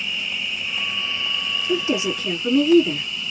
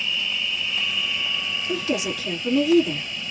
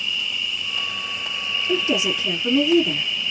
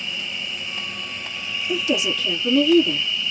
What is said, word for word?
Luke doesn't care for me either.